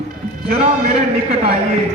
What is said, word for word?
जरा मेरे निकट आइए।